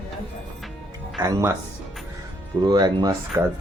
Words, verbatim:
এক মাস পুরো এক মাস কাজ